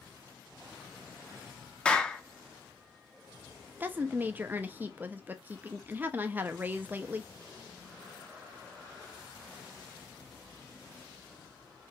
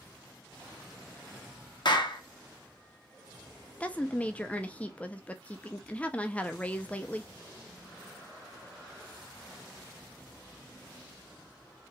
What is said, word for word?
Doesn't the Major earn a heap with his bookkeeping, and haven't I had a raise lately?